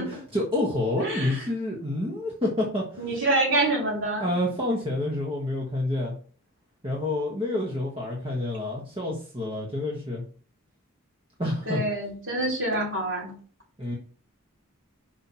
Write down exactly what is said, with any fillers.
就哦吼，你是嗯，你是来干什么的？啊，放钱的时候没有看见，然后那个时候反而看见了，笑死了，真的是。对，真的是有点好玩。嗯。